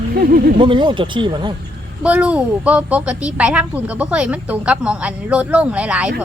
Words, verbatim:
บ่เป็นงูเจ้าที่บ่นะบ่รู้ก็ปกติไปทางพุ่นก็บ่เคยมันตรงกับหม่องอันรถลงหลายๆ